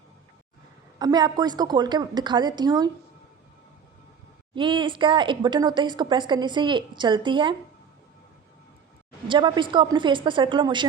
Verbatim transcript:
अब मैं आपको इसको खोल के दिखा देती हूँ। ये इसका एक बटन होता है, इसको प्रेस करने से ये चलती है। जब आप इसको अपने फेस पर सर्कुलर मोशन